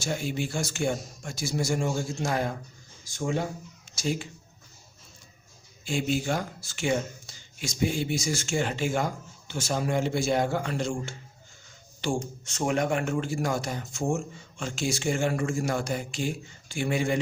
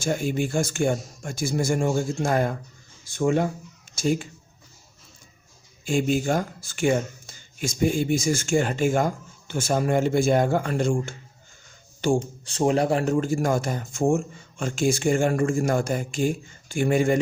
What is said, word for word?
अच्छा A B का square, पच्चीस में से नौ का कितना आया सोलह, ठीक। ए बी का स्क्वायर, इस पे ए बी से स्क्वायर हटेगा तो सामने वाले पे जाएगा अंडर रूट, तो सोलह का अंडर रूट कितना होता है फोर, और के स्क्वायर का अंडर रूट कितना होता है के, तो ये मेरी वैल्यू